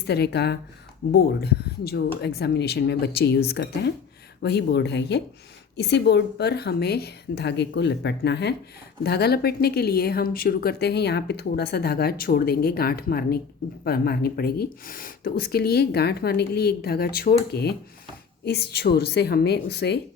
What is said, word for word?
इस तरह का बोर्ड जो एग्ज़ामिनेशन में बच्चे यूज़ करते हैं वही बोर्ड है ये। इसी बोर्ड पर हमें धागे को लपेटना है। धागा लपेटने के लिए हम शुरू करते हैं, यहाँ पे थोड़ा सा धागा छोड़ देंगे, गांठ मारनी मारनी पड़ेगी। तो उसके लिए गांठ मारने के लिए एक धागा छोड़ के इस छोर से हमें उसे